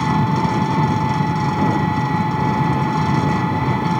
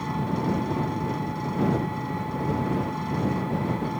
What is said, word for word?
(no speech)